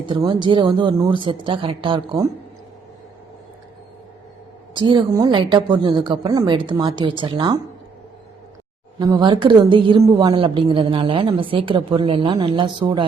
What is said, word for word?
சேர்த்துருவோம். ஜீரகம் வந்து ஒரு நூறு சேர்த்துட்டா கரெக்டாக இருக்கும். ஜீரகமும் லைட்டாக பொரிஞ்சதுக்கப்புறம் நம்ம எடுத்து மாற்றி வச்சிடலாம். நம்ம வறுக்கிறது வந்து இரும்பு வானல் அப்படிங்கிறதுனால நம்ம சேர்க்குற பொருள் எல்லாம் நல்லா சூடாக